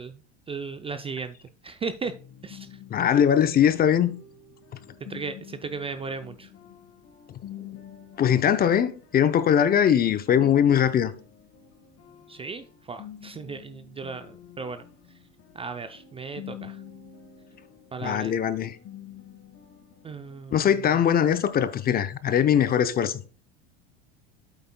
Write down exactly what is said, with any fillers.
la siguiente. Vale, vale, sí, está bien. Siento que, siento que me demoré mucho. Pues ni tanto, ¿eh? Era un poco larga y fue muy, muy rápido. ¿Sí? Fua. Yo la... Pero bueno. A ver, me toca. Para vale, ver. Vale. Uh... No soy tan buena en esto, pero pues mira, haré mi mejor esfuerzo.